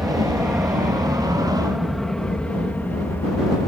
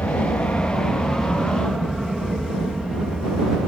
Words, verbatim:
(no speech)